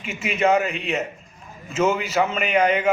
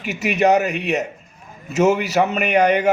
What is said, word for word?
ਕੀਤੀ ਜਾ ਰਹੀ ਹੈ। ਜੋ ਵੀ ਸਾਹਮਣੇ ਆਏਗਾ